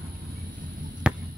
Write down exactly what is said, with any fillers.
(no speech)